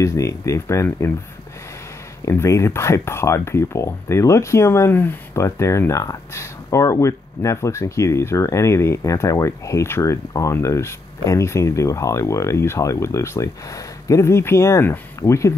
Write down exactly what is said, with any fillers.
Disney. They've been in, invaded by pod people. They look human, but they're not. Or with Netflix and cuties, or any of the anti-white hatred on those, anything to do with Hollywood. I use Hollywood loosely. Get a V P N. We could